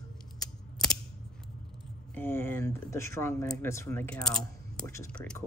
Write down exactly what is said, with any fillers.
and the strong magnets from the Gal, which is pretty cool.